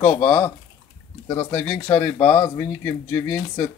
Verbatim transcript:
Kowa. I teraz największa ryba z wynikiem dziewięćset